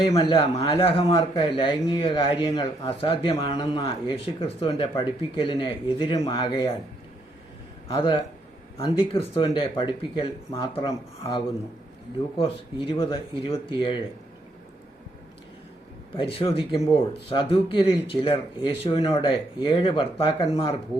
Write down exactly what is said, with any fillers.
ല്ല മാലാഖമാർക്ക് ലൈംഗിക കാര്യങ്ങൾ അസാധ്യമാണെന്ന യേശുക്രിസ്തുവിൻ്റെ പഠിപ്പിക്കലിന് എതിരും ആകയാൽ അത് അന്തിക്രിസ്തുവിൻ്റെ പഠിപ്പിക്കൽ മാത്രം ആകുന്നു. ലൂക്കോസ് ഇരുപത് ഇരുപത്തിയേഴ്. പരിശോധിക്കുമ്പോൾ സദൂക്യരിൽ ചിലർ യേശുവിനോട് ഏഴ് ഭർത്താക്കന്മാർ